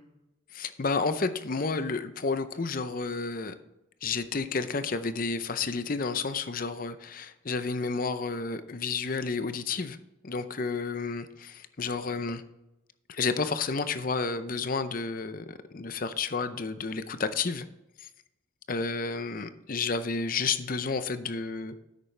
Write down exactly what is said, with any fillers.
Bah, en fait, moi, le pour le coup, genre, heu, j'étais quelqu'un qui avait des facilités dans le sens où, genre, heu, j'avais une mémoire, heu, visuelle et auditive. Donc, hem, genre, hem, j'ai pas forcément, tu vois, heu, besoin de de faire, tu vois, de de l'écoute active. Hem, j'avais juste besoin, en fait, de